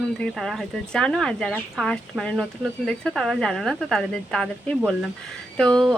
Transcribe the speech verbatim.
থেকে তারা হয়তো জানো, আর যারা ফার্স্ট মানে নতুন নতুন দেখছো তারা জানো না, তো তাদের তাদেরকেই বললাম। তো